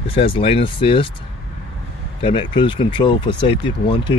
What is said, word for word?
This has lane assist, dynamic cruise control for safety for one, two,